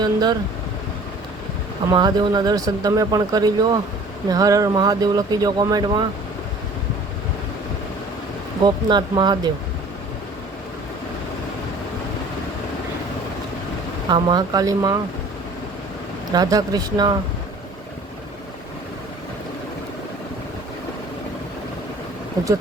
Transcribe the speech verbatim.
અંદર આ મહાદેવના દર્શન તમે પણ કરી લો ને હર હર મહાદેવ લખી દો કોમેન્ટમાં. ગોપનાથ મહાદેવ. આ મહાકાલી માં, રાધા કૃષ્ણ,